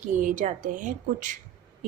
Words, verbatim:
किए जाते हैं कुछ